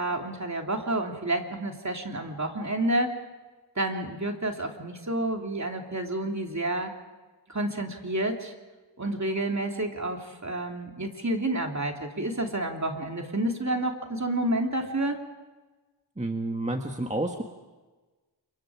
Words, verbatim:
unter der Woche und vielleicht noch 'ne Session am Wochenende, dann wirkt das auf mich so wie eine Person, die sehr konzentriert und regelmäßig auf, ähm, ihr Ziel hinarbeitet. Wie ist das denn am Wochenende? Findest du da noch so 'n Moment dafür? Hm, meinst du zum Ausruhen?